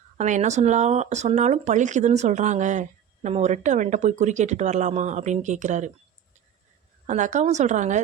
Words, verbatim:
அவன் என்ன சொன்னாலும் சொன்னாலும் பழிக்குதுன்னு சொல்கிறாங்க, நம்ம ஒரு எட்டு அவன்கிட்ட போய் குறி கேட்டுட்டு வரலாமா அப்படின்னு கேட்குறாரு. அந்த அக்காவும் சொல்கிறாங்க,